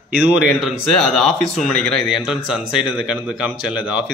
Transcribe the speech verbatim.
இது ஒரு என்ட்ரன்ஸ். அது ஆஃபீஸ் ரூம் நினைக்கிறேன். இது என்ட்ரன்ஸ் அந்த சைடு இந்த கடந்து காமிச்சல அது ஆஃபீஸ்